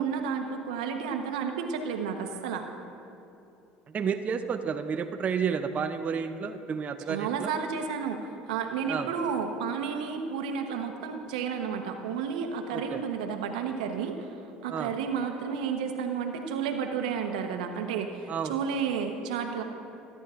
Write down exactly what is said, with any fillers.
ఉన్న దాంట్లో క్వాలిటీ అంతగా అనిపించట్లేదు నాకస్సల. అంటే మీరు చేసుకోవచ్చు కదా! మీరెప్పుడు ట్రై చేయలేదా పానీపూరి ఇంట్లో? ఇప్పుడు మీ చాలా అత్తగారింట్లో? సార్లు చేశాను. ఆహ్, ఆ! నేనెప్పుడూ పానీని, పూరిని అట్లా మొత్తం చేయననమాట. ఓన్లీ ఆ కర్రీ ఓకే. ఉంటుంది కదా! బఠానీ కర్రీ. ఆ ఆ! కర్రీ మాత్రమే ఏం చేస్తాను అంటే చోలే భటూరే అంటారు కదా! అంటే అవును. చోలే చాట్